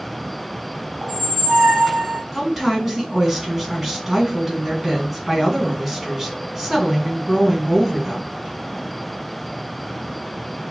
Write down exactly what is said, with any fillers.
Sometimes the oysters are stifled in their beds by other oysters settling and growing over them.